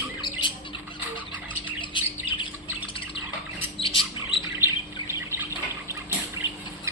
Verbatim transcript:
(no speech)